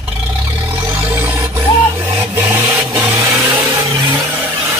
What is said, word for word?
(no speech)